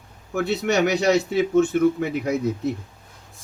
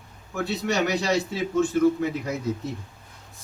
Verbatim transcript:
और जिसमें हमेशा स्त्री पुरुष रूप में दिखाई देती है।